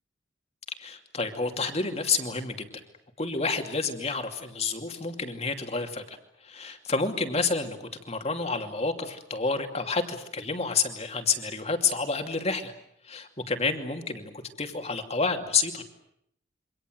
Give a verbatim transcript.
طيب هو التحضير النفسي مهم جدا، وكل واحد لازم يعرف إن الظروف ممكن إن هي تتغير فجأة. فممكن مثلا إنكم تتمرنوا على مواقف للطوارئ أو حتى تتكلموا عن سن- عن سيناريوهات صعبة قبل الرحلة. وكمان ممكن إنكم تتفقوا على قواعد بسيطة.